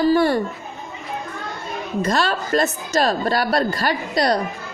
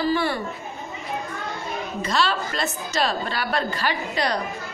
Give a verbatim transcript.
घ प्लस ट बराबर घट।